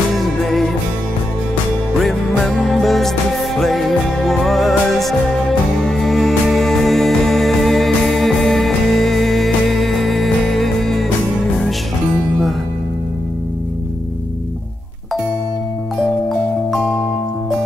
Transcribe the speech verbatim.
his name, remembers the flame was Hiroshima.